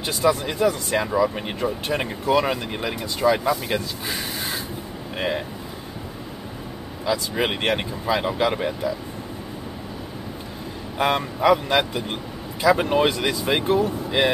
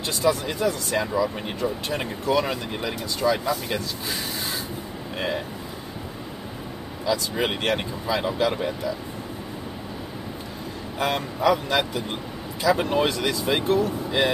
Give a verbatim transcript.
It just doesn't, it doesn't sound right when you're turning a corner and then you're letting it straighten up and you go, yeah. That's really the only complaint I've got about that. Um, other than that, the cabin noise of this vehicle, yeah,